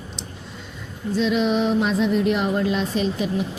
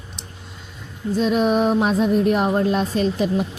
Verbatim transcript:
जर माझा व्हिडिओ आवडला असेल तर नक्की